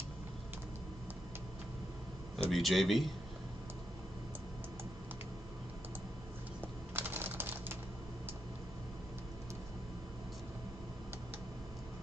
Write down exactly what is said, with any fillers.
That'd be J V.